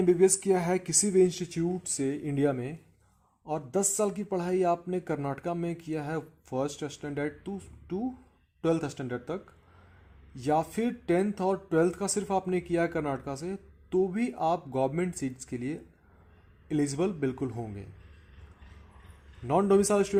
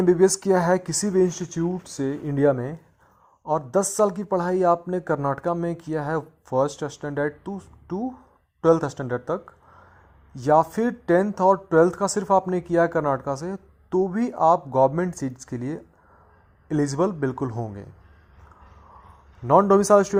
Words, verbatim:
M B B S किया है किसी भी इंस्टीट्यूट से इंडिया में और दस साल की पढ़ाई आपने कर्नाटका में किया है first standard to to twelfth standard तक, या फिर टेंथ और ट्वेल्थ का सिर्फ आपने किया है कर्नाटका से, तो भी आप गवर्नमेंट सीट्स के लिए एलिजिबल बिल्कुल होंगे। Non domicile student